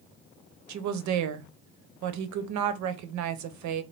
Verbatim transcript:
She was there, but he could not recognize her face.